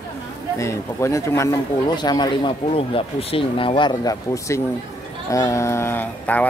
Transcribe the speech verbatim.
Nih, pokoknya cuma enam puluh sama lima puluh, nggak pusing nawar, nggak pusing uh, tawar.